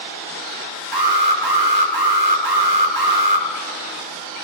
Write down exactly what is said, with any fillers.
(no speech)